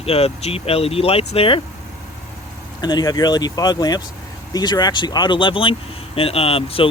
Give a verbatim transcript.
uh, Jeep L E D lights there. And then you have your L E D fog lamps. These are actually auto leveling, and um, so